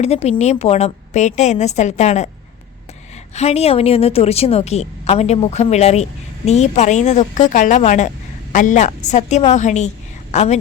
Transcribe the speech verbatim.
ഇവിടുന്ന് പിന്നെയും പോണം, പേട്ട എന്ന സ്ഥലത്താണ്. ഹണി അവനെ ഒന്ന് തുറിച്ചു നോക്കി. അവൻ്റെ മുഖം വിളറി. നീ പറയുന്നതൊക്കെ കള്ളമാണ്. അല്ല, സത്യമാ ഹണി. അവൻ